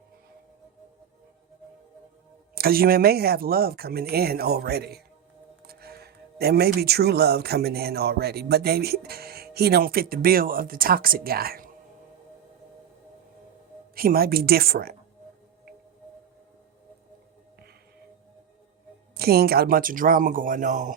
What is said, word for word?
Because you may have love coming in already. There may be true love coming in already, but they, he don't fit the bill of the toxic guy. He might be different. He ain't got a bunch of drama going on.